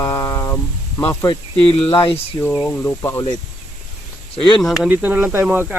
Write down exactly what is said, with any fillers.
uh, ma-fertilize yung lupa ulit. So yun, hanggang dito na lang tayo mga